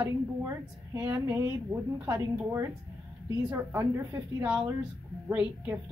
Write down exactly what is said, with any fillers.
Cutting boards, handmade wooden cutting boards. These are under fifty dollars. Great gift